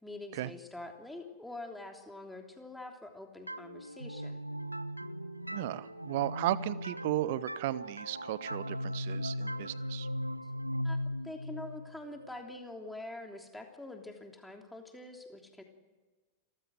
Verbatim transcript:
Meetings may Okay. start late or last longer to allow for open conversation. Oh, well, how can people overcome these cultural differences in business? Uh, they can overcome it by being aware and respectful of different time cultures, which can